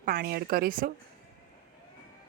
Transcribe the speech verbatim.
પાણી એડ કરીશું.